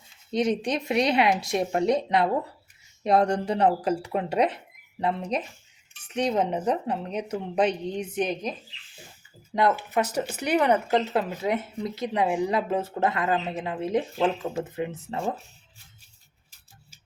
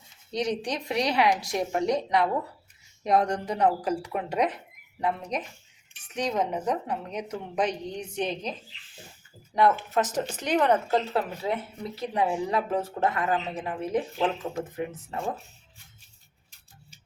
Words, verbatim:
ಈ ರೀತಿ free hand ಶೇಪಲ್ಲಿ ನಾವು ಯಾವುದೊಂದು ನಾವು ಕಲ್ತ್ಕೊಂಡ್ರೆ ನಮಗೆ ಸ್ಲೀವ್ ಅನ್ನೋದು ನಮಗೆ ತುಂಬ ಈಸಿಯಾಗಿ ನಾವು ಫಸ್ಟ್ ಸ್ಲೀವ್ ಅನ್ನೋದು ಕಲ್ತ್ಕೊಂಡ್ಬಿಟ್ರೆ ಮಿಕ್ಕಿದ್ದು ನಾವೆಲ್ಲ ಬ್ಲೌಸ್ ಕೂಡ ಆರಾಮಾಗಿ ನಾವಿಲ್ಲಿ ಹೊಲ್ಕೊಬೋದು ಫ್ರೆಂಡ್ಸ್. ನಾವು